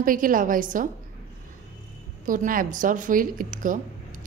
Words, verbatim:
पैकी लावायचं, पूर्ण ॲब्झॉर्ब होईल इतकं.